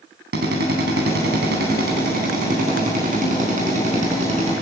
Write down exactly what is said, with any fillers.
(no speech)